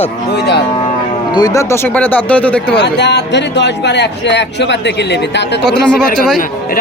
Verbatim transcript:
দুই দাঁত দুই দাঁত দশক বারে দাঁত ধরে তো দেখতে পারবে দাঁত ধরে দশ বারে একশো একশো বার দেখে নেবে। কত নম্বর বাচ্চা ভাই?